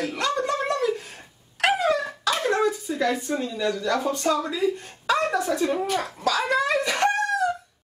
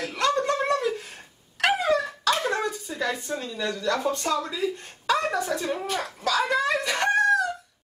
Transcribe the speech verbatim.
it, love it, love it. I cannot wait to see you guys soon in the next video. I'm from Saudi. And that's what you know. Bye guys.